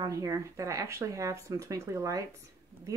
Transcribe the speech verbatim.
on here that I actually have some twinkly lights. These